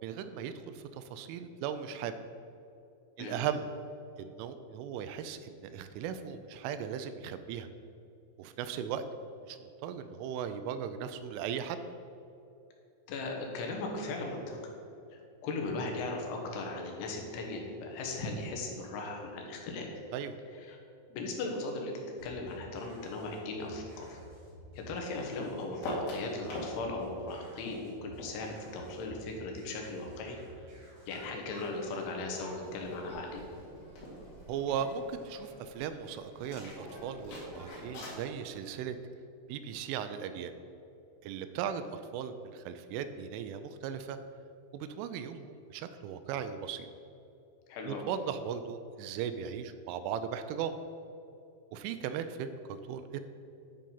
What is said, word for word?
من غير ما يدخل في تفاصيل لو مش حابب. الأهم إنه إن هو يحس إن اختلافه مش حاجة لازم يخبّيها، وفي نفس الوقت مش مضطر إن هو يبرر نفسه لأي حد. أنت كلامك فعلًا منطقي، كل ما الواحد يعرف أكتر عن الناس التانية بيبقى أسهل يحس بالراحة مع الاختلاف. أيوه. بالنسبة للمصادر اللي أنت بتتكلم عن احترام التنوع الديني أو الثقافي، يا ترى في أفلام أو وثائقيات للأطفال أو المراهقين ممكن تساعد في توصيل الفكرة دي بشكل واقعي؟ يعني حاجة كده نقعد نتفرج عليها سوا ونتكلم عنها بعدين. هو ممكن تشوف أفلام وثائقية للأطفال والمراهقين زي سلسلة بي بي سي عن الأجيال، اللي بتعرض أطفال من خلفيات دينية مختلفة وبتوري يومهم بشكل واقعي وبسيط، حلو أوي. وتوضح برضه إزاي بيعيشوا مع بعض باحترام. وفي كمان فيلم كرتون